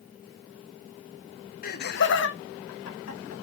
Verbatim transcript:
(no speech)